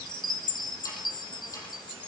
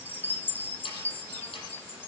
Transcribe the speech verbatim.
(no speech)